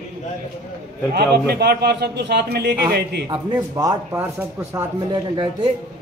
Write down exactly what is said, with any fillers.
फिर आप अपने वार्ड पार्षद को साथ में लेके गए थे? अपने वार्ड पार्षद को साथ में लेके गए थे।